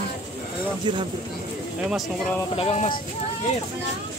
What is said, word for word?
Anjir hampir. Ayo mas, ngobrol sama pedagang mas. Yes.